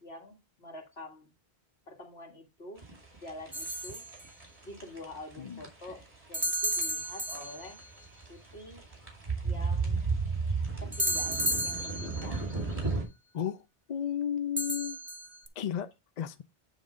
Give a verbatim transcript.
yang merekam pertemuan itu, jalan itu di sebuah album foto, dan itu dilihat oleh Tuti yang tertinggal, yang tertinggal. Oh, gila, gas.